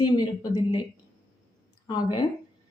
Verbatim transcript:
அவசியம் இருப்பதில்லை. ஆக